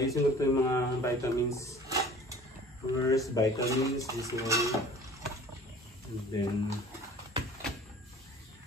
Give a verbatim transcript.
Ayusin ko po yung mga vitamins. First, vitamins, this one. And then